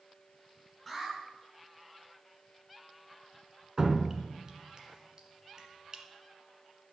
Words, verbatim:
(no speech)